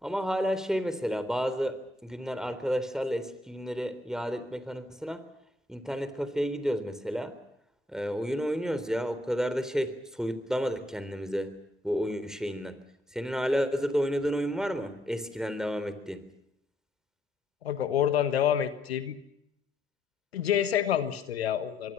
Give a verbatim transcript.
Ama hala şey, mesela bazı günler arkadaşlarla eski günleri yad etmek anısına internet kafeye gidiyoruz mesela. Ee, oyun oynuyoruz ya. O kadar da şey soyutlamadık kendimize bu oyun şeyinden. Senin hala hazırda oynadığın oyun var mı? Eskiden devam ettiğin. Aga oradan devam ettiğim bir C S kalmıştır ya onlardan.